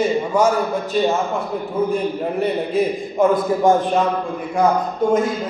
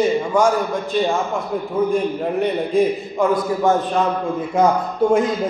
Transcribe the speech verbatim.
हमारे बच्चे आपस में थोड़ी देर लड़ने लगे और उसके बाद शाम को देखा तो वही